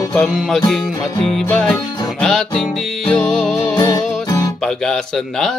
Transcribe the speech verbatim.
upang maging matibay ang ating Diyos. Pag-asa natin